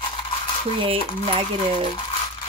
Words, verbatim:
create negative